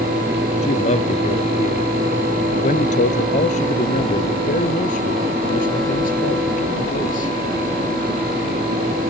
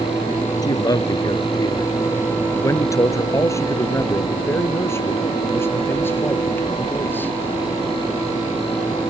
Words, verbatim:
She loved to hear Althea. Wendy told her all she could remember of the very nursery in which the famous party took place.